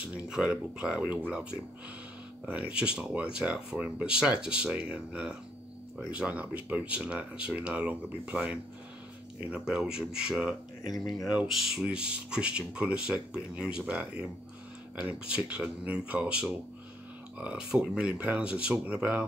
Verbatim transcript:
an incredible player. We all loved him. And it's just not worked out for him. But sad to see. And uh, well, he's hung up his boots and that, so he'll no longer be playing in a Belgium shirt. Anything else with Christian Pulisic, bit of news about him, and in particular Newcastle. Uh, forty million pounds they're talking about.